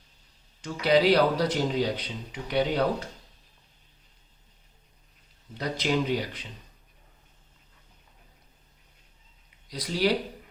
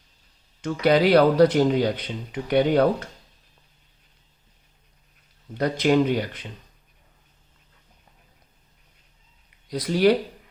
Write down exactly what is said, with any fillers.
to carry out the chain reaction, to carry out the chain reaction. इसलिए